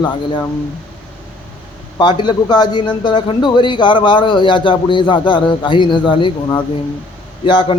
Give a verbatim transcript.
लागल्या. पाटील कुकाजी नंतर खंडूवरी कारभार, याच्या पुढे साचार काही न झाले कोणाचे. या